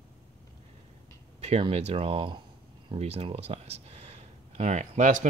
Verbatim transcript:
pyramids are all reasonable size. All right, last but